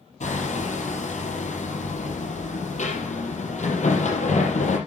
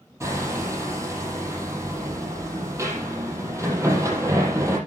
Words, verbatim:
(no speech)